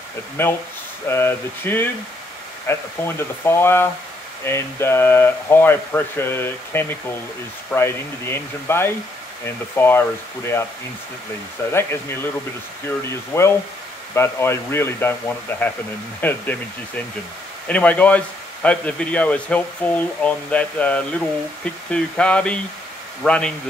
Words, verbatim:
It melts uh, the tube at the point of the fire, and uh, high pressure chemical is sprayed into the engine bay and the fire is put out instantly. So that gives me a little bit of security as well, but I really don't want it to happen and damage this engine. Anyway guys, hope the video is helpful on that uh, little Pick two carby running the